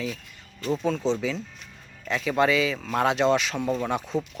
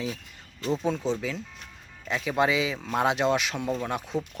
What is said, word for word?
রোপণ করবেন একেবারে মারা যাওয়ার সম্ভাবনা খুব